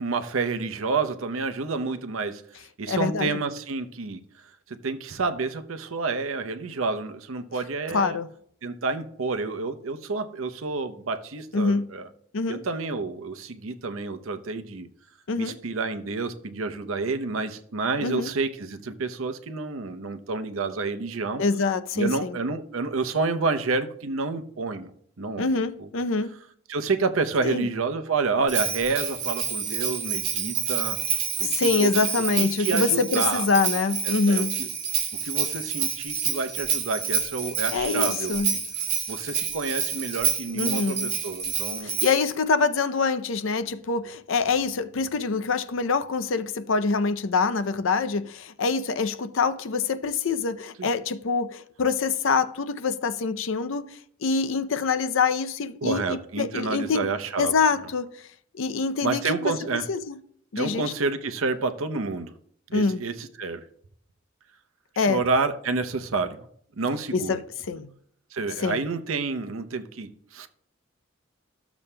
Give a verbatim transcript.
uma fé religiosa também ajuda muito, mas É esse é um verdade. tema, assim, que você tem que saber se a pessoa é religiosa, você não pode, eh, Claro. tentar impor. Eu eu eu sou eu sou batista, Uhum. eh, eu Uhum. também eu eu segui também, eu tratei de me Uhum. inspirar em Deus, pedir ajuda a ele, mas mas eu Uhum. sei que existem pessoas que não não estão ligadas à religião, Exato, sim, eu não eu sim. não eu não eu sou um evangélico que não imponho, não Uhum, eu uhum. se eu sei que a pessoa é Sim. religiosa, eu falo: "Olha, reza, fala com Deus, medita, o que Sim, for o que exatamente, o te que você ajudar, precisar, né. essa é o Uhum. que o que você sentir que vai te ajudar, que essa é o é a É chave, isso. o que você se conhece melhor que nenhuma outra Uhum. pessoa, então" E é isso que eu estava dizendo antes, né, tipo, é é isso, por isso que eu digo que eu acho que o melhor conselho que você pode realmente dar, na verdade, é isso, é escutar o que você precisa, é, Sim. tipo, processar tudo o que você está sentindo e internalizar isso e e e Correto, pe e internalizar é enten a chave, né. exato, e e entender Mas tem que um que você conse é, precisa. tem Diz, um diz. conselho que serve pra todo mundo, esse Hum. esse serve. É. Chorar é necessário, não Isso segure. é sim, Você aí sim. não tem não tem que